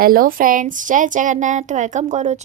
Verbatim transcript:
Hello friends, जय Jagannath. Welcome करुँ।